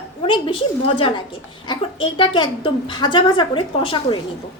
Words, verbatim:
অনেক বেশি মজা লাগে। এখন এইটাকে একদম ভাজা ভাজা করে কষা করে নিব।